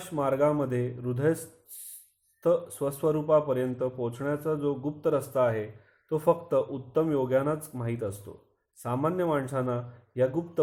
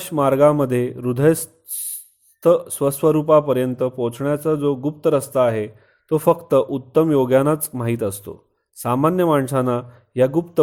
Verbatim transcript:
मार्गामध्ये हृदयस्थ स्वस्वरूपापर्यंत पोचण्याचा जो गुप्त रस्ता आहे तो फक्त उत्तम योग्यांनाच माहीत असतो. सामान्य माणसांना या गुप्त